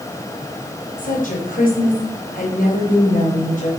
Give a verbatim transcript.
Such a Christmas had never been known in Japan.